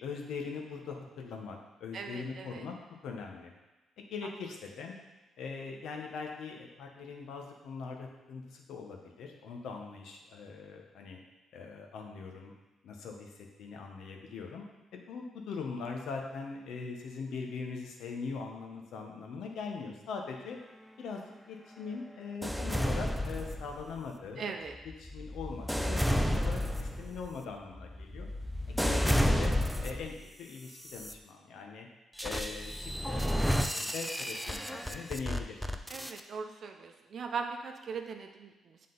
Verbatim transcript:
öz değerini burada hatırlamak, öz Evet, değerini evet. korumak çok önemli. E, gerekirse Haklısın. de, eee, yani, belki, eee, partnerinin bazı konularda takıntısı da olabilir. Onu da anlayış eee, hani, eee, anlıyorum, nasıl hissettiğini anlayabiliyorum. E, bu bu durumlar zaten, eee, sizin birbirinizi sevmiyor olmanız anlamına gelmiyor. Sadece birazcık iletişimin, eee, tam olarak, eee, sağlanamadığı, Evet. iletişimin olmadığı, tam olarak sistemin olmadığı anlamına geliyor. E, gerekirse de, eee, en kötü ilişki danışman, yani, eee, Haklısın. deneyebilirsiniz. Evet, doğru söylüyorsun. Ya, ben birkaç kere denedim